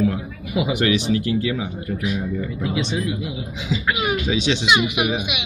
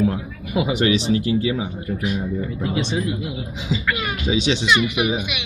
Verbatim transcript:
rumah. So dia sneaking game lah. Macam-macam dia. Tiga selit ni. So it's just a simple lah.